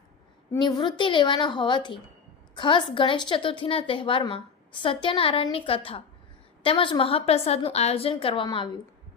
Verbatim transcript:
નિવૃત્તિ લેવાના હોવાથી ખાસ ગણેશ ચતુર્થીના તહેવારમાં સત્યનારાયણની કથા તેમજ મહાપ્રસાદનું આયોજન કરવામાં આવ્યું.